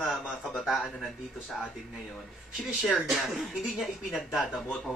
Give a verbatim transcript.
Uh, mga kabataan na nandito sa atin ngayon, sinishare niya, hindi niya ipinagdadamot.